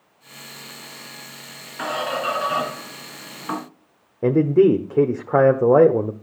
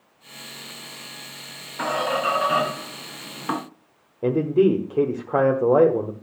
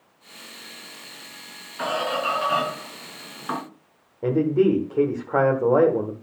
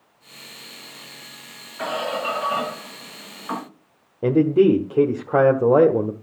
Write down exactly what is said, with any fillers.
And indeed, Katie's cry of delight when the